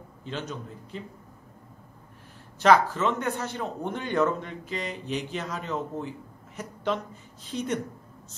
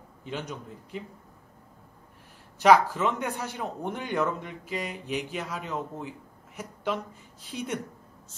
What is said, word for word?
이런 정도의 느낌? 자, 그런데 사실은 오늘 여러분들께 얘기하려고 했던 히든